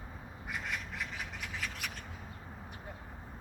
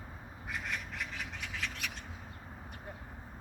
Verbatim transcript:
(no speech)